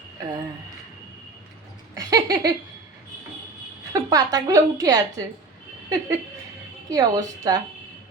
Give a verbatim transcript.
পাতাগুলো উঠে আছে, কি অবস্থা।